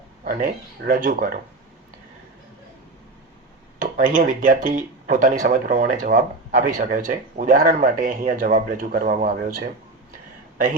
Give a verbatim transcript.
અને રજૂ કરો। તો અહીંયા વિદ્યાર્થી પોતાની સમજ પ્રમાણે જવાબ આપી શકે છે। ઉદાહરણ માટે અહીંયા જવાબ રજૂ કરવામાં આવ્યો છે। અહીં